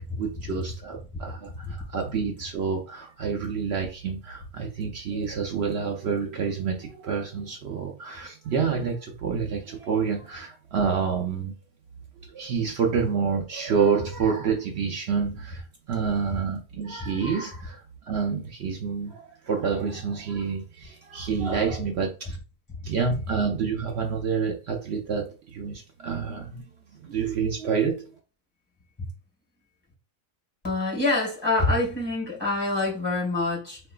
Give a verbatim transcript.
with just a, a, a beat. So I really like him. I think he is as well a very charismatic person. So yeah, I like Topuria. I like Topuria. Um, he's furthermore short for the division uh, he is, and he's for that reason he he likes me. But yeah, uh, do you have another athlete that you ins- uh, do you feel inspired? Uh, yes, uh, I think I like very much.